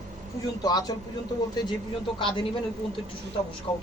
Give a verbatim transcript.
পর্যন্ত, আঁচল পর্যন্ত বলতে যে পর্যন্ত কাঁধে নেবেন ওই পর্যন্ত একটু সুতা ভুসকাও